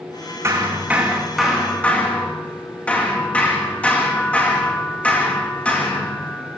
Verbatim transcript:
(no speech)